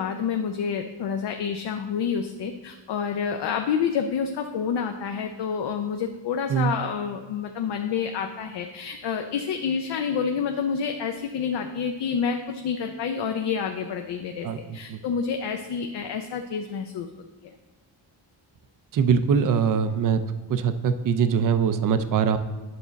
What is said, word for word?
बाद में मुझे थोड़ा-सा ईर्ष्या हुई उससे और अभी भी जब भी उसका फ़ोन आता है तो अ, मुझे थोड़ा-सा हुँ। अ, मतलब मन में आता है। अ, इसे ईर्ष्या नहीं बोलेंगे मतलब मुझे ऐसी फ़ीलिंग आती है कि मैं कुछ नहीं कर पाई और ये आगे बढ़ गई मेरे से। आगे बढ़ तो गई। मुझे ऐसी अ, ऐसा चीज़ महसूस होती है। जी, बिल्कुल अ, मैं कुछ हद तक चीज़ें जो हैं वो समझ पा रहा